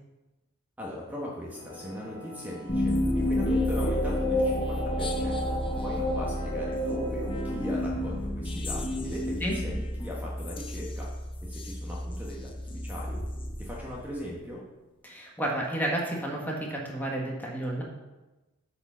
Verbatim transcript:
Allora, prova questa. Se una notizia dice l'inquinamento è aumentato del cinquanta per cento, poi non va a spiegare dove o chi ha raccolto questi dati. Vedete chi Sì. sei, chi ha fatto la ricerca e se ci sono appunto dei dati ufficiali. Ti faccio un altro esempio? Guarda, i ragazzi fanno fatica a trovare dettagli online.